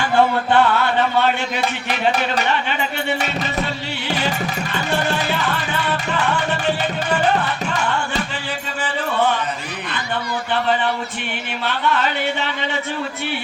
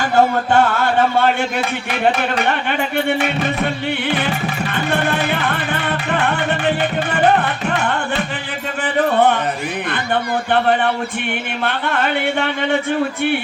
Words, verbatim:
அவதாரம் அழகிற திருவிழா நடக்குது என்று சொல்லி அந்த மூத்தவள உச்சி நீ மகாளி தான் நினைச்சு உச்சி